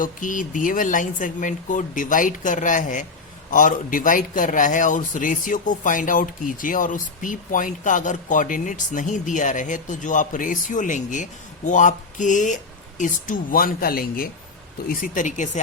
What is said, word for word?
जो कि दिए हुए लाइन सेगमेंट को डिवाइड कर रहा है और डिवाइड कर रहा है और उस रेशियो को फाइंड आउट कीजिए। और उस पी पॉइंट का अगर कोऑर्डिनेट्स नहीं दिया रहे तो जो आप रेशियो लेंगे वो आप के इज टू वन का लेंगे। तो इसी तरीके से